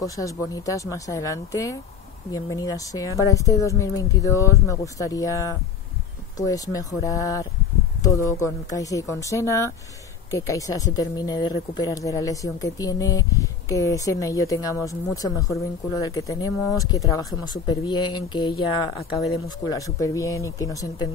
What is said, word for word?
cosas bonitas más adelante, bienvenidas sean. Para este dos mil veintidós me gustaría pues mejorar todo con Kaisa y con Senna, que Kaisa se termine de recuperar de la lesión que tiene, que Senna y yo tengamos mucho mejor vínculo del que tenemos, que trabajemos súper bien, que ella acabe de muscular súper bien y que nos entendamos